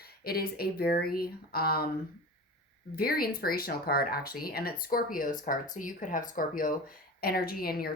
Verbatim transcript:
It is a very, um, very inspirational card, actually, and it's Scorpio's card. So you could have Scorpio energy in your